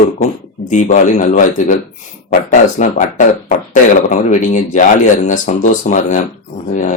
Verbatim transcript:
எல்லோருக்கும் தீபாவளி நல்வாழ்த்துக்கள். பட்டாசுலாம் பட்டா பட்டையை கலப்புற மாதிரி வெடிங்க, ஜாலியாக இருங்க, சந்தோஷமா இருங்க.